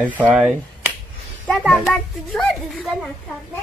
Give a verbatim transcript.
Bye bye.